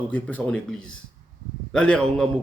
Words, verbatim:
vous avez fait ça en église. Là, les gens